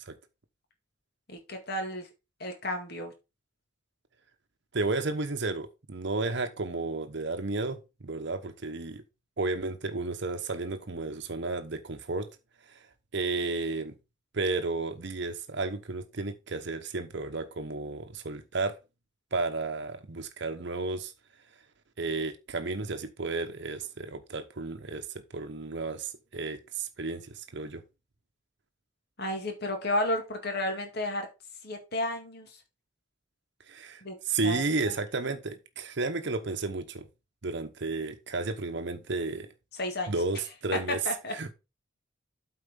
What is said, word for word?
exacto. ¿Y qué tal el cambio? Te voy a ser muy sincero, no deja como de dar miedo, ¿verdad? Porque y, obviamente uno está saliendo como de su zona de confort, eh, pero di, es algo que uno tiene que hacer siempre, ¿verdad? Como soltar para buscar nuevos eh, caminos y así poder este, optar por, este, por nuevas eh, experiencias, creo yo. Ay, sí, pero qué valor, porque realmente dejar siete años de Sí, carrera, exactamente. Créeme que lo pensé mucho durante casi aproximadamente seis años. dos, tres meses.